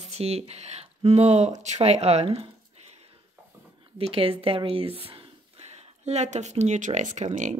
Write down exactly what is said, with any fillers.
see more try on, because there is a lot of new dress coming.